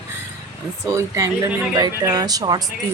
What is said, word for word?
so ఈ టైంలో నేను బయట షార్ట్స్ తీ